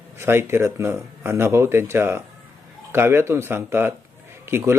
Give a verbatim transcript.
साहित्यरत्न अण्णाभाऊ त्यांच्या काव्यातून सांगतात की गुलाब